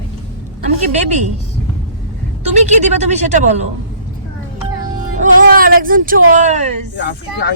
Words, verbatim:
আমি কি বেবি? তুমি কি দিবা তুমি সেটা বলো। ও আরেকজন চয়েস।